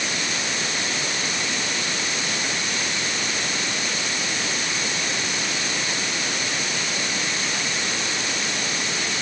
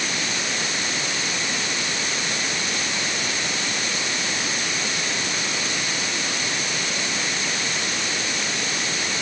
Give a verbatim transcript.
(no speech)